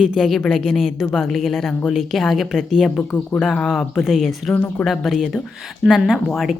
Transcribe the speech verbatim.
ಈ ರೀತಿಯಾಗಿ ಬೆಳಗ್ಗೆನೇ ಎದ್ದು ಬಾಗಿಲಿಗೆಲ್ಲ ರಂಗೋಲಿಕ್ಕೆ ಹಾಗೆ ಪ್ರತಿ ಹಬ್ಬಕ್ಕೂ ಕೂಡ ಆ ಹಬ್ಬದ ಹೆಸರು ಕೂಡ ಬರೆಯೋದು ನನ್ನ ವಾಡಿಕೆ.